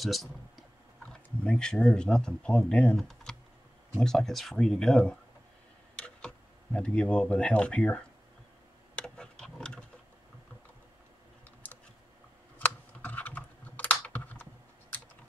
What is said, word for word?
just make sure there's nothing plugged in. Looks like it's free to go. I have to give a little bit of help here.